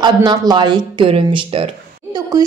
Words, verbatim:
adına layiq görülmüşdür. bin dokuz yüz